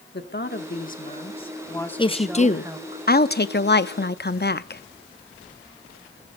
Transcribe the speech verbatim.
The thought of these months was If you do, I'll take your life when I come back.